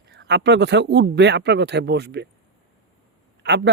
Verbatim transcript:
আপনার কথায় উঠবে, আপনার কথায় বসবে। আপনার